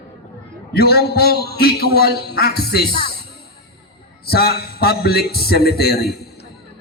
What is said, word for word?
yung pong equal access sa public cemetery.